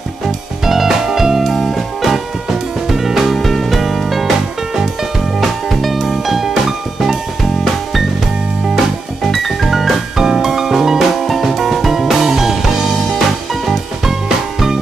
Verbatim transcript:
(no speech)